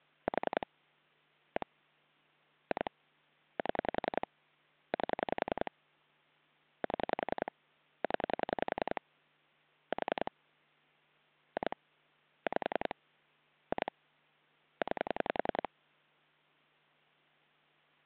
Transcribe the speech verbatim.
(no speech)